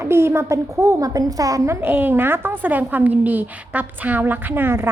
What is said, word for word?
ดีมาเป็นคู่มาเป็นแฟนนั่นเองนะต้องแสดงความยินดีกับชาวลัคนาราศี